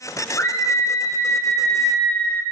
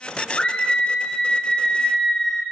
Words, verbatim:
(no speech)